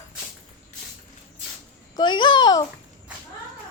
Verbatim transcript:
কই গো